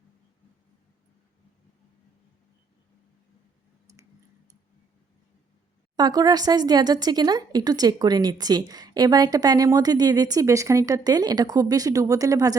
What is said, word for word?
পাকোড়ার size দেওয়া যাচ্ছে কিনা একটু চেক করে নিচ্ছি। এবার একটা প্যানের মধ্যে দিয়ে দিচ্ছি বেশ খানিকটা তেল। এটা খুব বেশি ডুবো তেলে ভাজা